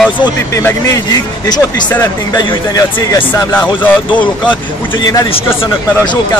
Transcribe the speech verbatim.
Az o té pé meg négyig, és ott is szeretnénk begyűjteni a céges számlához a dolgokat, úgyhogy én el is köszönök, mert a Zsókán